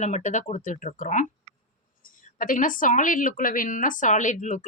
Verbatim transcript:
மட்டும் தான் கொடுத்துட்ருக்குறோம். பார்த்தீங்கன்னா சாலிட் லுக்கில் வேணும்னா சாலிட் லுக்